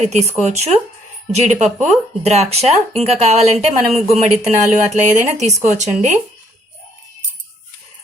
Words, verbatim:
తీసుకోవచ్చు. జీడిపప్పు, ద్రాక్ష, ఇంకా కావాలంటే మనం గుమ్మడి విత్తనాలు అట్లా ఏదైనా తీసుకోవచ్చండి.